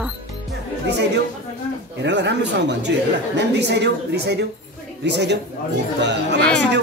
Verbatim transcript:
रिसाइदियो हेर ल राम्रोसँग भन्छु हेर ल नाम रिसाइदियो रिसाइदियो रिसाइदियो